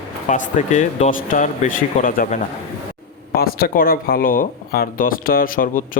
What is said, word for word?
পাঁচ থেকে দশটার বেশি করা যাবে না। পাঁচটা করা ভালো, আর দশটা সর্বোচ্চ